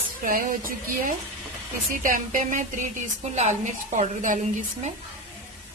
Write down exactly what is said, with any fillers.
Fry हो चुकी है। इसी टाइम पे मैं थ्री टीस्पून लाल मिर्च पाउडर डालूंगी इसमें।